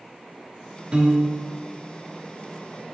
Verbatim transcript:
(no speech)